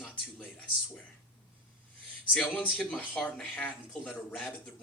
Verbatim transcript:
not too late, I swear. See, I once hid my heart in a hat and pulled out a rabbit that